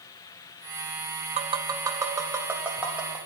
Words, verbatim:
(no speech)